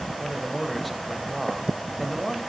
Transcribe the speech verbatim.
one of the motors went wrong. And the one